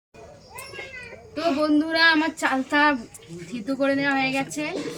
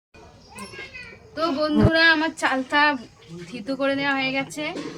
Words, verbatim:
তো বন্ধুরা আমার চালটা সিদ্ধ করে নেওয়া হয়ে গেছে।